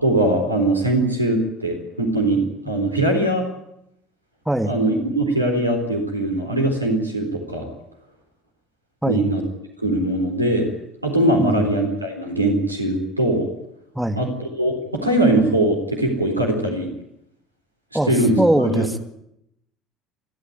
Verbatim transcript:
とが、あの、線虫って、本当に、あの、フィラリア、はい。あの、インドフィラリアってよく言うの、あれが線虫とかはい。になってくるもので、あと、まあ、マラリアみたいな原虫と、はい。あと、まあ海外の方って結構行かれたりしあ、てるんですか？そうです